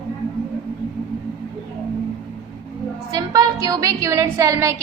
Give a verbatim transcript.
simple cubic unit cell में